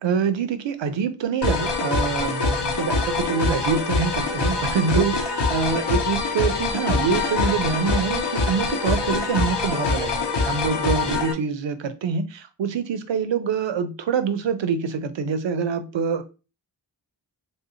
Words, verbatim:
अ, जी देखिए, अजीब तो नहीं लगा अ, मतलब ऐसा कुछ लोग अजीब तो नहीं करते हैं, परंतु अ, एक एक चीज़ हाँ, ये तो मुझे ध्यान में है कि इनके तौर तरीके हम लोग से बहुत अलग हैं। हम लोग जो भी चीज़ करते हैं, उसी चीज़ का ये लोग अ, थोड़ा दूसरे तरीके से करते हैं। जैसे अगर आप